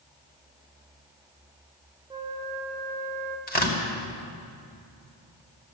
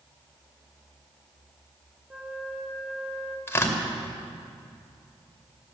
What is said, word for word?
(no speech)